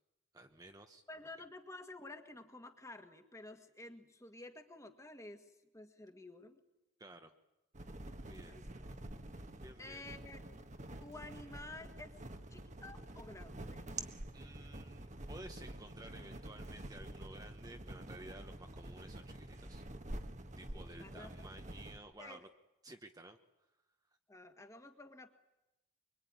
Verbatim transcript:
al menos. Pues yo no te puedo asegurar que no coma carne, pero s- en su dieta como tal es pues herbívoro. Claro, bien, bien, bien. Eh, ¿Tu animal es chiquito o grande? Mm, podés encontrar eventualmente alguno grande, pero en realidad los más comunes son chiquititos. Tipo del Haga- tamaño. Bueno, no- eh, sin pista, ¿no? ah, hagamos pues una.